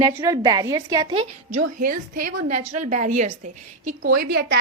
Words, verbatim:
natural barriers क्या थे, जो हिल्स थे वो नेचुरल बैरियर्स थे कि कोई भी अटैक